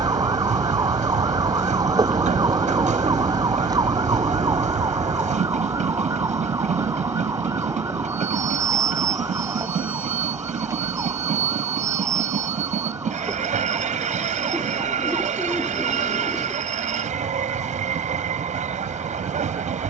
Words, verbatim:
(no speech)